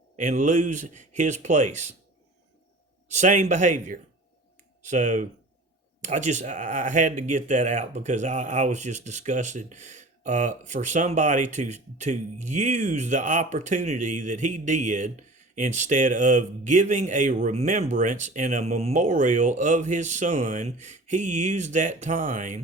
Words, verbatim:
and lose his place. Same behavior. So I just, I had to get that out because I, I was just disgusted. Uh, for somebody to to use the opportunity that he did instead of giving a remembrance and a memorial of his son, he used that time